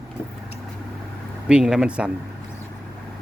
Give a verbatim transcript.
วิ่งแล้วมันสั่น